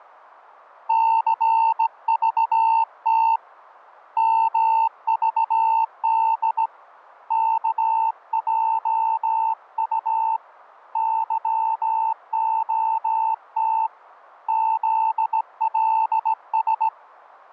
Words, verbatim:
(no speech)